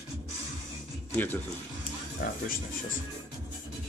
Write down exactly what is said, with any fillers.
Нет, это... А, точно, сейчас.